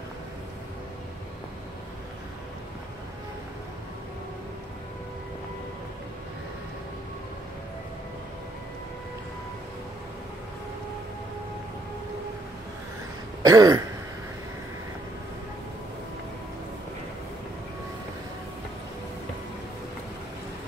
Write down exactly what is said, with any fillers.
(no speech)